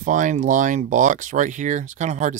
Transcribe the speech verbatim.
fine line box right here. It's kind of hard to